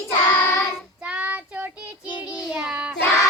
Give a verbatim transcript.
चार चार छोटी चिड़िया।